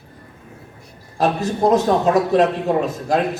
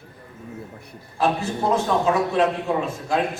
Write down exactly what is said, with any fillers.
আর কিছু খরচ না হঠাৎ করে আর কি করার আছে, গাড়ির